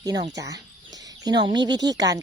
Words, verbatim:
พี่น้องจ๋าพี่น้องมีวิธีการ